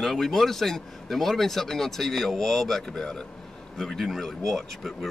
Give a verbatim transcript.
No, we might have seen, there might have been something on T V a while back about it that we didn't really watch, but we're